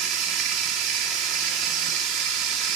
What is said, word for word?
(no speech)